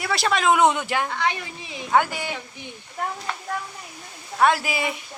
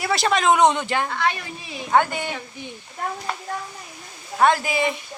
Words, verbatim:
Di ba siya malululo dyan? Ayaw niya eh. Haldi. Haldi.